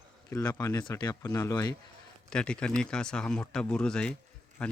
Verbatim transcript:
किल्ला पाहण्यासाठी आपण आलो आहे। त्या ठिकाणी एक असा हा मोठा बुरुज आहे